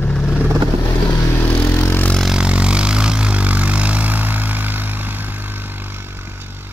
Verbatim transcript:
(no speech)